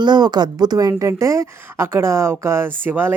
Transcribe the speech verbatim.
లో ఒక అద్భుతం ఏంటంటే, అక్కడ ఒక శివాలయం